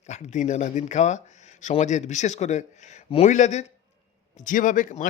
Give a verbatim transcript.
আর দিন আনা দিন খাওয়া সমাজের বিশেষ করে মহিলাদের যেভাবে